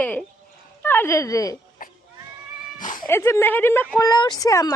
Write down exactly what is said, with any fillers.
আরে রে, এই যে মেহেরি মা কোলে উঠছে আমার।